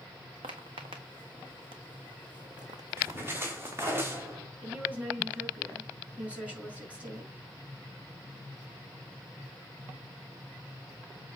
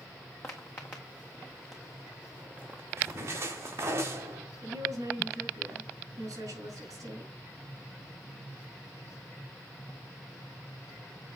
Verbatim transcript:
There was no utopia, no socialistic state.